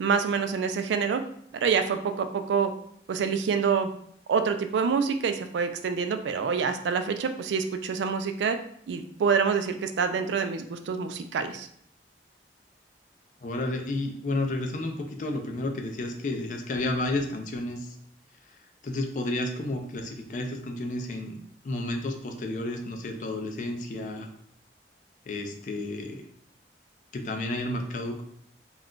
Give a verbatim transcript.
más o menos en ese género, pero ya fue poco a poco, pues, eligiendo otro tipo de música y se fue extendiendo, pero hoy hasta la fecha, pues sí escucho esa música y podríamos decir que está dentro de mis gustos musicales. Órale, y bueno, regresando un poquito a lo primero que decías, que decías que había varias canciones, entonces podrías como clasificar estas canciones en momentos posteriores, no sé, tu adolescencia, este, que también hayan marcado